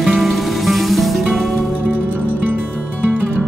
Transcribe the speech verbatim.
(no speech)